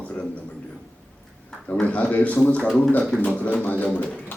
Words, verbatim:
मकरंद म्हणूया. त्यामुळे हा गैरसमज काढून टाक की मकरंद माझ्यामुळे